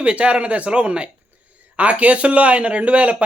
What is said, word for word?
విచారణ దశలో ఉన్నాయి. ఆ కేసుల్లో ఆయన రెండు వేల